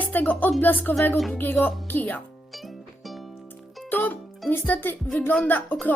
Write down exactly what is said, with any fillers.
z tego odblaskowego, długiego kija. To niestety wygląda okropnie.